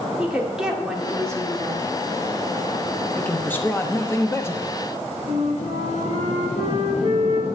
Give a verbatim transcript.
He could get one of those when done. He can prescribe nothing better.